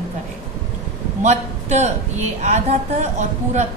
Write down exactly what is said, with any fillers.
करें। मत ये आधा त और पूरा